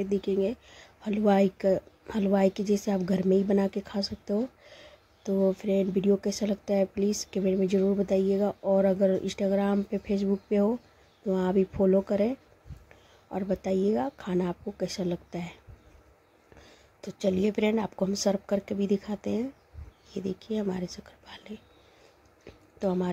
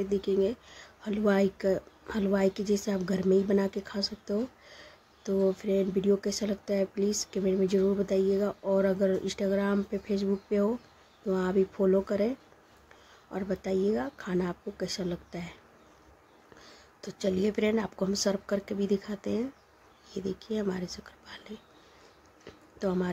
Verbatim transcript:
देखेंगे हलवाई का हलवाई की जैसे आप घर में ही बना के खा सकते हो। तो फ्रेंड वीडियो कैसा लगता है प्लीज़ कमेंट में ज़रूर बताइएगा। और अगर इंस्टाग्राम पे फेसबुक पे हो तो वहाँ भी फॉलो करें और बताइएगा खाना आपको कैसा लगता है। तो चलिए फ्रेंड आपको हम सर्व करके भी दिखाते हैं। ये देखिए हमारे शक्करपारे तो हमारे